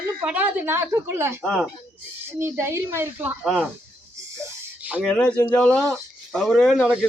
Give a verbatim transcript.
ஒண்ணும் படாது நாக்குக்குள்ள. நீ தைரியமா இருக்கலாம். அங்க என்ன செஞ்சாலும் அவரே நடக்குது.